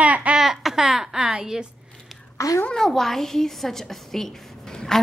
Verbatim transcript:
Ah, ah, ah, ah, yes. I don't know why he's such a thief. I